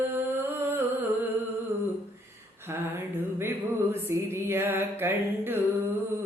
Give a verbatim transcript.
ಹಾಡುವೆವು ಸಿರಿಯ ಕಂಡು